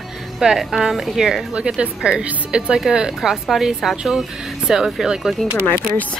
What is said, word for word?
But um, here, look at this purse. It's like a crossbody satchel. So if you're like looking for my purse,